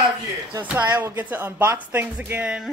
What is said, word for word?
Josiah will get to unbox things again.